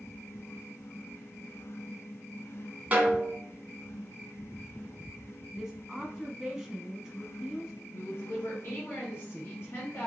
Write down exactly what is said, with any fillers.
This observation, which reveals You would deliver anywhere in the city ten thousand